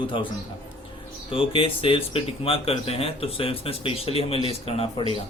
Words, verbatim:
Two thousand का। तो okay, sales पे टिक मार्क करते हैं। तो सेल्स में स्पेशली हमें लेस करना पड़ेगा।